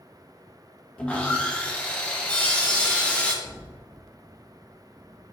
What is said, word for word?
(no speech)